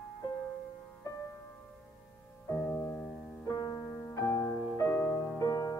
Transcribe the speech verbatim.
(no speech)